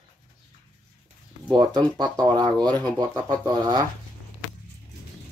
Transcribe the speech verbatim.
Botando pra torar agora. Vamos botar pra torar.